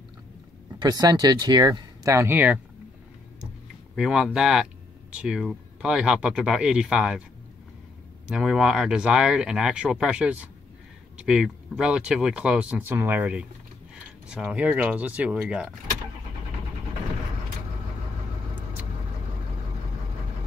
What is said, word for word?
percentage here, down here, we want that to probably hop up to about eighty-five. Then we want our desired and actual pressures to be relatively close in similarity. So here goes, let's see what we got.